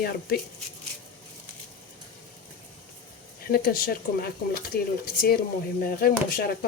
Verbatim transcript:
يا ربي حنا كنشاركوا معكم القليل والكثير، المهم غير المشاركه